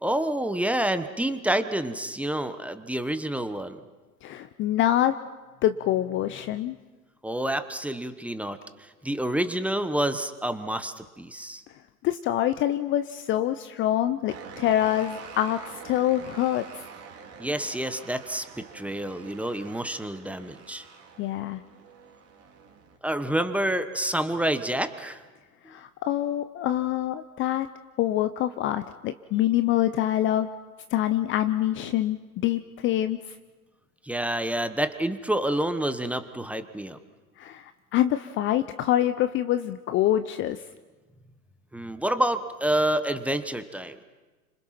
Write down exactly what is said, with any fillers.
Oh yeah, and Teen Titans, you know, uh, the original one. Not the Go version. Oh, absolutely not. The original was a masterpiece. The storytelling was so strong, like Terra's arc still hurts. Yes, yes, that's betrayal, you know, emotional damage. Yeah. Uh, remember Samurai Jack? Oh, uh, that a work of art, like minimal dialogue, stunning animation, deep themes, Yeah, yeah, that intro alone was enough to hype me up. and the fight choreography was gorgeous. Hmm, what about uh, Adventure Time?